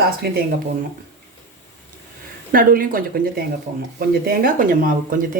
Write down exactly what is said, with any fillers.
லாஸ்ட்லேயும் தேங்காய் போடணும், நடுவுலையும் கொஞ்சம் கொஞ்சம் தேங்காய் போடணும். கொஞ்சம் தேங்காய் கொஞ்சம் மாவு கொஞ்சம் தேங்காய்